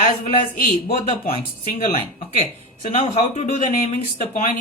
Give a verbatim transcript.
as well as E, both the points, single line. Okay. So now how to do the namings? The point